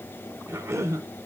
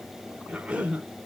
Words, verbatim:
(no speech)